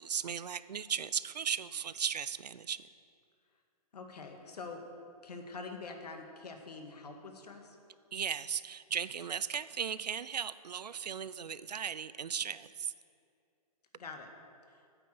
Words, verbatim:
This may lack nutrients crucial for stress management. Okay, so can cutting back on caffeine help with stress? Yes, drinking less caffeine can help lower feelings of anxiety and stress. Got it.